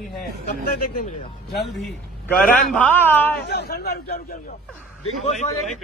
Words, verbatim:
है। कब तक देखने मिलेगा? जल्द ही। करण भाई बिग बॉस वाले